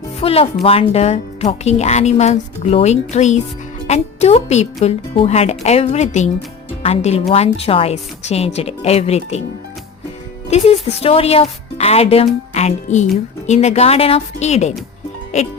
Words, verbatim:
full of wonder, talking animals, glowing trees, and two people who had everything until one choice changed everything. This is the story of Adam and Eve in the Garden of Eden, a